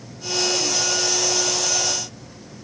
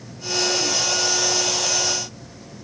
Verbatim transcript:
(no speech)